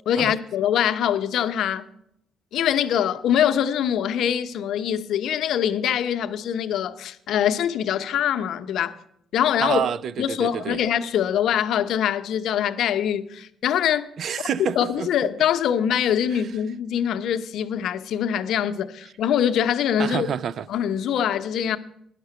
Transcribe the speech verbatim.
我就给他取了个外号，我就叫他，因为那个我没有说这是抹黑什么的意思，因为那个林黛玉她不是那个呃身体比较差嘛，对吧？然后然后啊，对对对对我就说，对对，我就给他取了个外号，叫他就是叫他黛玉。然后呢，就是当时我们班有这个女生，就是经常就是欺负他，欺负他这样子。然后我就觉得他这个人就是很弱啊，就这个样。